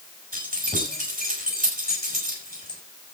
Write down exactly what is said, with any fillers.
(no speech)